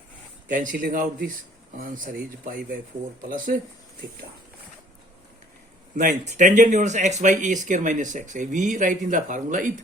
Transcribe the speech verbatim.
Cancelling out this, answer is pi by four plus theta. Ninth, tangent inverse x by a square minus x. We write in the formula if